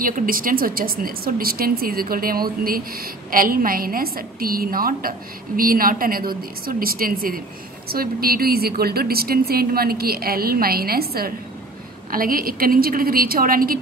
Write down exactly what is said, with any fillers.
ఈ యొక్క డిస్టెన్స్ వచ్చేస్తుంది. So distance is equal to ఏమవుతుంది, L minus tea not we not అనేది అవుతుంది. సో డిస్టెన్స్ ఇది. సో ఇప్పుడు tea two is equal to distance ఏంటి మనకి ఎల్ మైనస్, అలాగే ఇక్కడ నుంచి ఇక్కడికి రీచ్ అవ్వడానికి